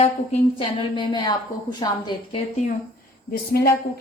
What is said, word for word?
Cooking channel में मैं आपको खुशामदीद कहती हूँ। बिस्मिल्लाह कुकिंग